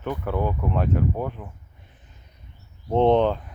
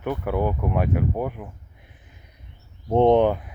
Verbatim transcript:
ту коровку Матір Божу. Бо